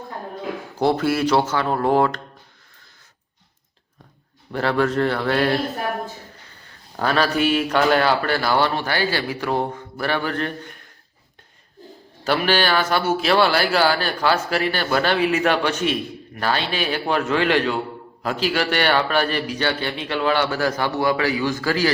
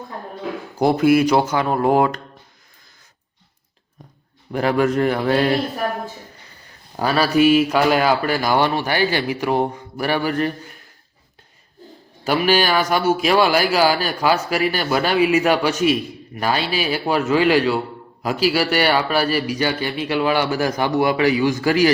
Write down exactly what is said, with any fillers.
Coffee, ચોખાનો લોટ, બરાબર છે. હવે આનાથી કાલે આપણે નાહવાનું થાય છે મિત્રો, બરાબર છે. તમને આ સાબુ કેવા લાગ્યા અને ખાસ કરીને બનાવી લીધા પછી નાહીને એકવાર જોઈ લેજો. હકીકતે આપણા જે બીજા કેમિકલ વાળા બધા સાબુ આપણે યુઝ કરીએ